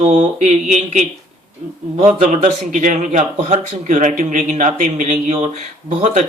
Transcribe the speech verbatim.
तो ये इनके बहुत ज़बरदस्त इनकी जो है आपको हर किस्म की वैरायटी मिलेगी, नाते मिलेंगी और बहुत